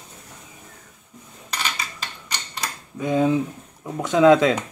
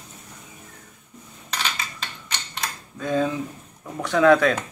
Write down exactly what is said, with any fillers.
Then bubuksan natin.